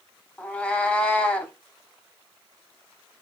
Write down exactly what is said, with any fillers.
(no speech)